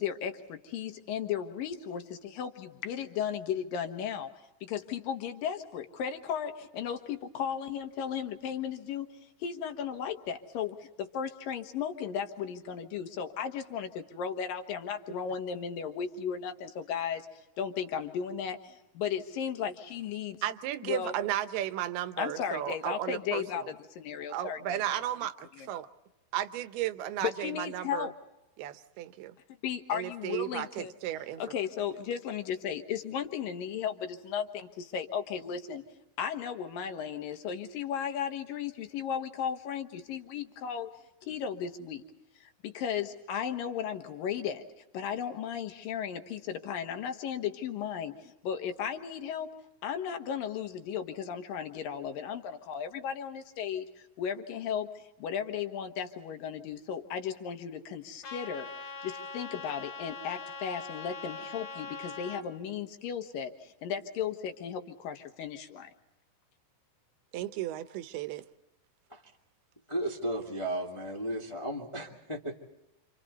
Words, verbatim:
their expertise, and their resources to help you get it done and get it done now, because people get desperate. Credit card and those people calling him, telling him the payment is due, he's not going to like that. So the first train smoking, that's what he's going to do. So I just wanted to throw that out there. I'm not throwing them in there with you or nothing. So guys, don't think I'm doing that. But it seems like she needs. I did give well, Najee my number. I'm sorry, so Dave. I'll take Dave out of the scenario. Oh, sorry, but Dave. I don't mind. So I did give Najee my number. Help. Yes, thank you. Be, are you Dave, willing to share? Okay, so just let me just say, it's one thing to need help, but it's another thing to say, okay, listen, I know what my lane is. So you see why I got Idris? You see why we call Frank? You see we called Keto this week. Because I know what I'm great at, but I don't mind sharing a piece of the pie. And I'm not saying that you mind, but if I need help, I'm not going to lose the deal because I'm trying to get all of it. I'm going to call everybody on this stage, whoever can help, whatever they want, that's what we're going to do. So I just want you to consider, just think about it and act fast and let them help you, because they have a mean skill set, and that skill set can help you cross your finish line. Thank you. I appreciate it. Good stuff, y'all, man. Listen, I'm